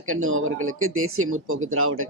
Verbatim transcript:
கண்ணு அவர்களுக்கு தேசிய முற்போக்கு திராவிட